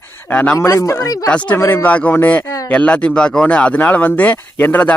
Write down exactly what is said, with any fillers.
நம்மளையும் கஸ்டமரையும் பார்க்கணும், எல்லாத்தையும் பார்க்கணும். அதனால வந்து என்ற